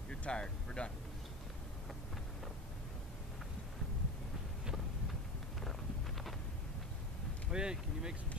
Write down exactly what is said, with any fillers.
You're tired. We're done. Oh yeah, can you make some